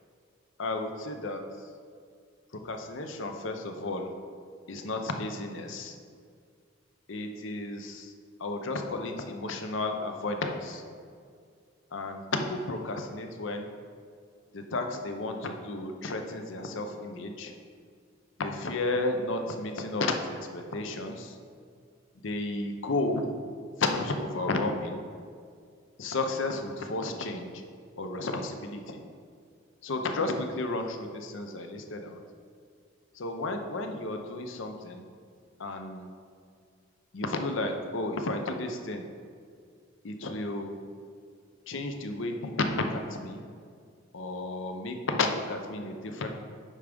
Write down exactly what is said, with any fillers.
I would say that procrastination, first of all, is not laziness. It is, I would just call it emotional avoidance. And people procrastinate when the task they want to do threatens their self image. They fear not meeting up with expectations. The goal feels overwhelming. Success would force change or responsibility. So to just quickly run through these things I listed out. So when when you're doing something and you feel like, oh, if I do this thing, it will change the way people look at me or make people look at me in a different